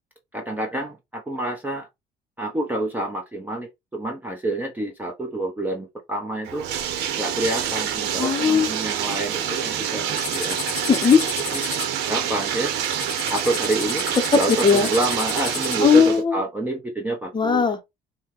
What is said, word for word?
Kadang-kadang aku merasa, aku udah usaha maksimal nih, cuman hasilnya di satu, dua bulan pertama itu nggak kelihatan, sementara Oh. teman-teman yang lain itu yang sudah sebulan, Mhm. itu kan kapan dia upload hari ini, Cepet nggak usah gitu ya? tunggu lama, ah, seminggu udah dapat, ah, Oh. oh ini videonya bagus. Wah.